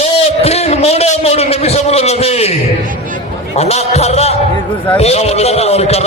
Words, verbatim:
మూడే మూడు నిమిషములు అన్న కర్ర